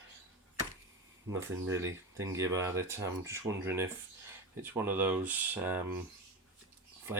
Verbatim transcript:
nothing really thingy about it. I'm just wondering if it's one of those um,